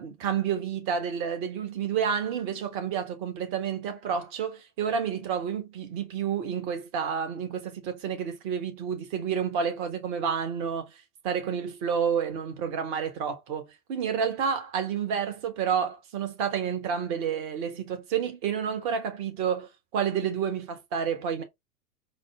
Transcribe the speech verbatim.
mhmm, cambio vita del degli ultimi due anni, invece ho cambiato completamente approccio e ora mi ritrovo in pi di più in questa in questa situazione che descrivevi tu, di seguire un po' le cose come vanno, stare con il flow e non programmare troppo. Quindi in realtà all'inverso però sono stata in entrambe le le situazioni e non ho ancora capito quale delle due mi fa stare poi me